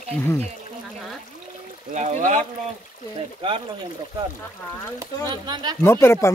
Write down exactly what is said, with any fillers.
Lavarlo, secarlo y enrocarlo. No, pero para